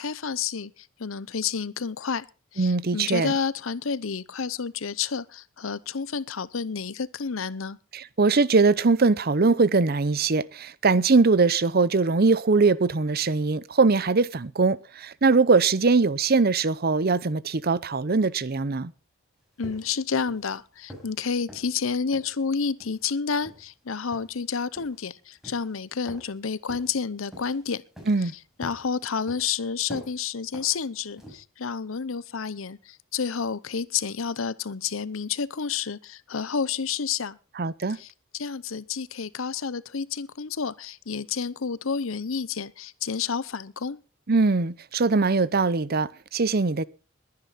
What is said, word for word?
开放性，又能推进更快。嗯，的你觉确。得团队里快速决策和充分讨论哪一个更难呢？我是觉得充分讨论会更难一些，赶进度的时候就容易忽略不同的声音，后面还得返工。那如果时间有限的时候，要怎么提高讨论的质量呢？嗯，是这样的，你可以提前列出议题清单，然后聚焦重点，让每个人准备关键的观点。嗯，然后讨论时设定时间限制，让轮流发言，最后可以简要的总结明确共识和后续事项。好的。这样子既可以高效的推进工作，也兼顾多元意见，减少返工。嗯，说的蛮有道理的，谢谢你的